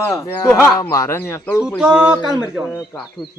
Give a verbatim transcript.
મારે ને કાલ મરી જવાનું કાઠું